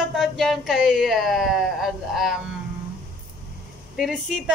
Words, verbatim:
Shoutout dyan kay uh, um, Teresita